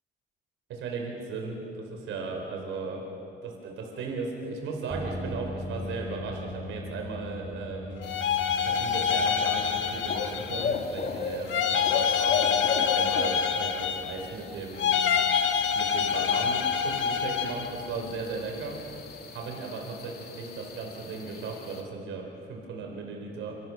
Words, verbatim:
Ich meine, ergibt Sinn. Das ist ja, also, das, das Ding ist, ich muss sagen, ich bin auch, ich war sehr überrascht. Ich habe mir jetzt einmal, ähm, ich habe bisher noch gar nicht so viel gelockert, tatsächlich erst nach Arbeit habe ich einmal halt das Eis mit dem, mit dem Bananen-Shake gemacht. Das war sehr, sehr lecker. Habe ich aber tatsächlich nicht das ganze Ding geschafft, weil das sind ja fünfhundert Milliliter.